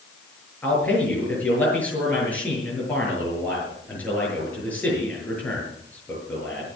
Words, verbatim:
I'll pay you if you'll let me store my machine in the barn a little while, until I go into the city and return," spoke the lad.